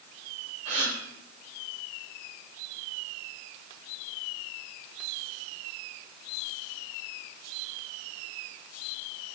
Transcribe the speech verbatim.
(no speech)